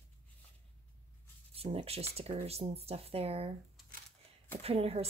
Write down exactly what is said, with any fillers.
some extra stickers and stuff there. I printed her